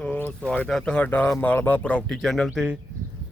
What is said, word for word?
ਸੋ ਸਵਾਗਤ ਹੈ ਤੁਹਾਡਾ ਮਾਲਵਾ ਪ੍ਰੋਪਰਟੀ ਚੈਨਲ ਤੇ।